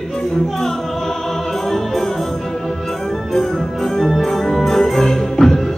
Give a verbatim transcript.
(no speech)